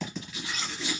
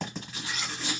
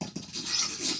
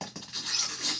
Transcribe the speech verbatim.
(no speech)